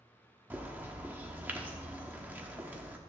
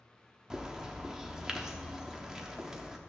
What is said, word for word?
(no speech)